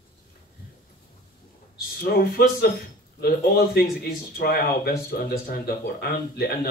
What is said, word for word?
So first of all things is try our best to understand the Quran.